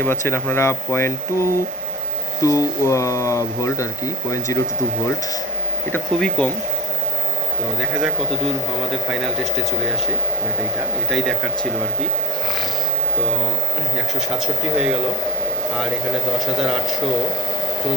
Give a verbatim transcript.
পাচ্ছেন আপনারা point two two volt আর কি, point zero two two volt, এটা খুবই কম। তো দেখা যাক কত দূর আমাদের ফাইনাল টেস্টে চলে আসে ব্যাটারিটা, এটাই দেখার ছিল আর কি। তো একশো সাতষট্টি হয়ে গেল, আর এখানে দশ হাজার আটশো